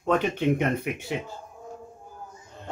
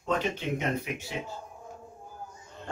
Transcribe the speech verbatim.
What you think can fix it?